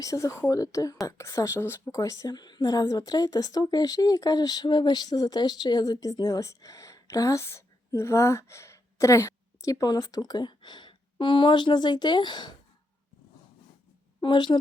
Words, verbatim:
заходити. Так, Саша, заспокойся. На раз, два, три, ти стукаєш і кажеш, вибачте за те, що я запізнилась. Раз, два, три. Типа вона стукає. Можна зайти? Можна